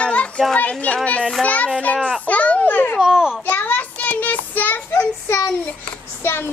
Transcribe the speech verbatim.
That was in the seventh and some